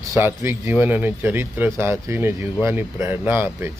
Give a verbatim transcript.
સાત્વિક જીવન અને ચરિત્ર સાચવીને જીવવાની પ્રેરણા આપે છે.